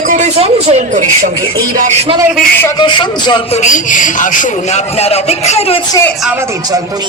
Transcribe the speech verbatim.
করে যান জলপরীর সঙ্গে। এই রাসমেলার বিশ্ব আকর্ষণ জলপরী। আসুন, আপনার অপেক্ষায় রয়েছে আমাদের জলপরী।